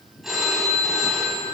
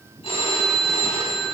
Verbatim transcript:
(no speech)